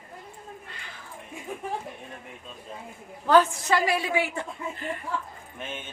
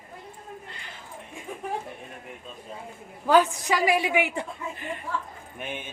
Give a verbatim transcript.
May elevator dyan. Mas, siya may elevator. May